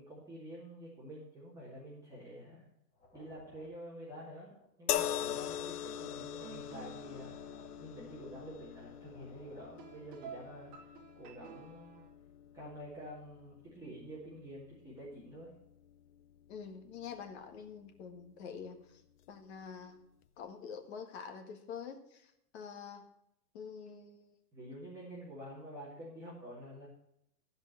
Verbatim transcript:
công ty riêng của mình chứ không phải là mình sẽ đi làm thuê cho người ta nữa. Nhưng mà hiện tại thì mình vẫn chưa có năng lực để thực hiện điều đó. Bây giờ thì đang cố gắng càng ngày càng tích lũy nhiều kinh nghiệm, tích lũy tài chính thôi. Ừ, nghe bạn nói mình cũng thấy bạn à, có một cái ước mơ khá là tuyệt vời. À, um... ví dụ như ngành nghề của bạn mà bạn cần đi học đó là, là